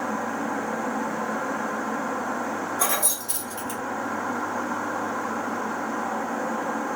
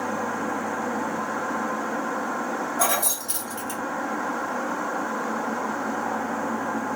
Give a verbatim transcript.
(no speech)